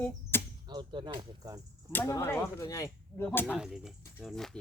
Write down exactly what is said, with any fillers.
เอาตัวหน้าเสร็จก่อนมันยังไม่ได้ตัวใหญ่เดือดพอดีตัวนี้